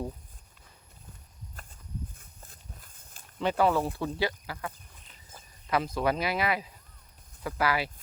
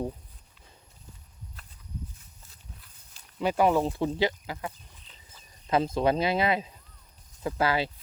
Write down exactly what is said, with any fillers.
ไม่ต้องลงทุนเยอะนะครับทำสวนง่ายๆสไตล์